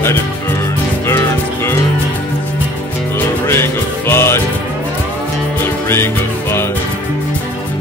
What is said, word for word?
and it burns, burns, burns. The ring of fire, the ring of fire.